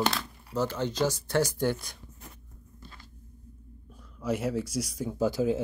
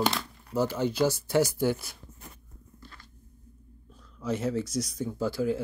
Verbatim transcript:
but I just tested. I have existing battery